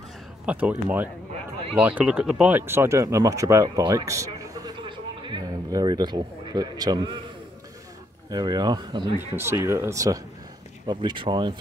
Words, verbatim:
I thought you might like a look at the bikes. I don't know much about bikes, uh, very little, but um, there we are. I mean, you can see that it's a lovely Triumph